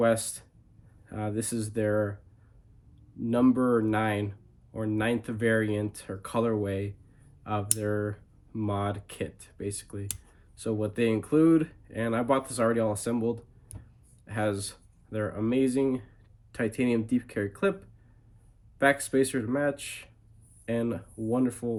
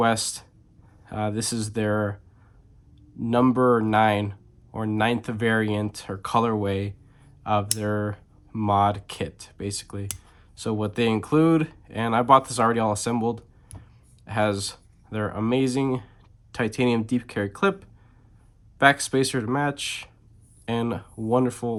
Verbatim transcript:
West. Uh, this is their number nine or ninth variant or colorway of their mod kit, basically. So what they include, and I bought this already all assembled, has their amazing titanium deep carry clip, back spacer to match, and wonderful